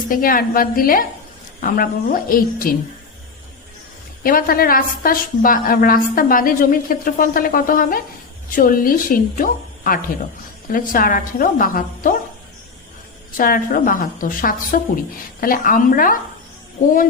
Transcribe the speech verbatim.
থেকে আট বাদ দিলে আমরা পাবো এইটিন। এবার তাহলে রাস্তা রাস্তা বাদে জমির ক্ষেত্রফল তাহলে কত হবে? চল্লিশ ইন্টু আঠেরো, তাহলে চার আঠেরো বাহাত্তর, চার আঠেরো বাহাত্তর, সাতশো কুড়ি। তাহলে আমরা কোন